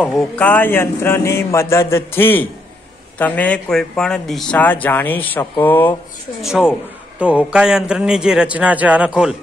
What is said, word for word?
હોકા યંત્રની મદદથી તમે કોઈ પણ દિશા જાણી શકો છો. તો હોકા યંત્રની જે રચના છે, આને ખોલ.